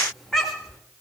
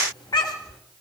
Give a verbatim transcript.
(no speech)